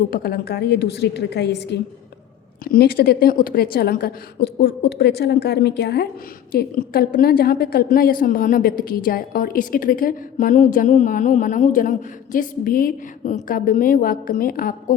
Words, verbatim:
रूपक अलंकार, ये दूसरी ट्रिक है इसकी। नेक्स्ट देखते हैं उत्प्रेक्षा अलंकार। उत्प्रेक्षा अलंकार में क्या है कि कल्पना, जहाँ पे कल्पना या संभावना व्यक्त की जाए, और इसकी ट्रिक है मनु जनु मानो मनहु जनहु। जिस भी काव्य में वाक्य में आपको